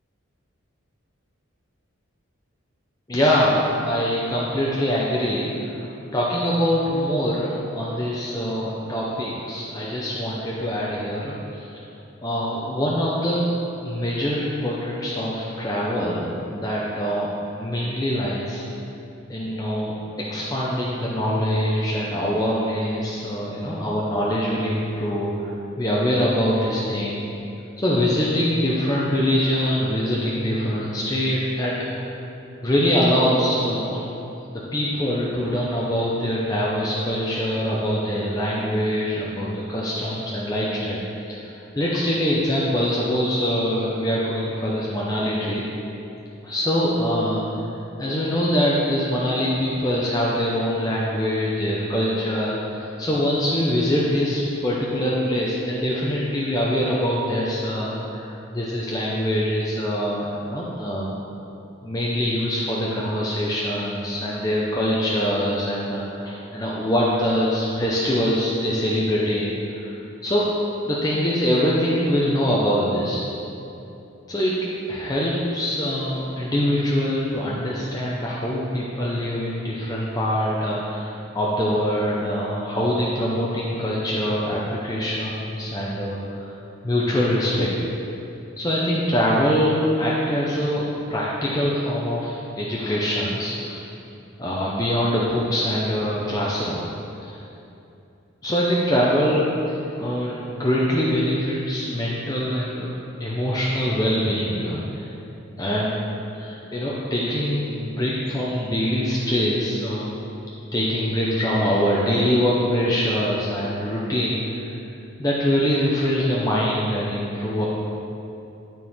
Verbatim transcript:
Yeah, I completely agree. Talking about more on these uh, topics, I just wanted to add here. Uh, one of the major importance of travel that uh, mainly lies in uh, expanding the knowledge and awareness. Uh, you know, our knowledge will improve. We are aware about this thing. So visiting different religion, visiting different state, that really allows uh, the people to learn about their diverse culture, about their language, about the customs and lifestyle. Let's take an example. Suppose uh, we are going for this Manali trip. So uh, as we know that these Manali peoples have their own language, their culture. So once we visit this particular place, then definitely we are aware about this uh, this is language is uh, you know uh, mainly used for the conversations and their cultures, and uh, you know what the s- festivals they celebrating. So the thing is everything will know about this. So it helps uh, individual to understand how people live in different part uh, of the world, uh, how they promoting culture applications and uh, mutual respect. So I think travel act as a practical form of educations uh, beyond the books and uh, classroom. So I think travel uh, greatly benefits mental and emotional well-being, uh, and you know taking break from daily stress, uh, taking break from our daily work pressures and routine, that really refresh the mind and improve